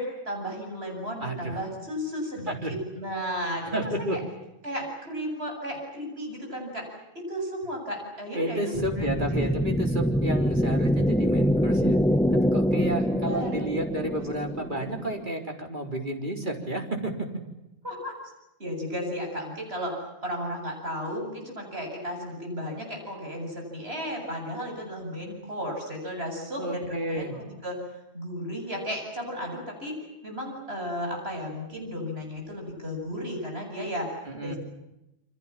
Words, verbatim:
tambahin lemon, Aduh. ditambah susu sedikit. Nah, itu bisa kayak kayak creme kayak creamy gitu kan, Kak. Itu semua, Kak. Akhirnya Itu itu sup ya tapi ya, tapi itu sup yang seharusnya jadi main course ya. Tapi kok kayak kalau Iya. dilihat dari beberapa banyak kok kayak Kakak mau bikin dessert ya. Iya juga sih ya, Kak. Mungkin kalau orang-orang nggak tahu, mungkin cuman kayak kita sebutin bahannya kayak, "Oh, kayaknya dessert nih." Eh, padahal itu adalah main course, yaitu ada sup dan rasanya Oke. tuh lebih ke gurih ya kayak campur aduk, tapi memang, eee, apa ya, mungkin dominannya itu lebih ke gurih karena dia ya base Mhm.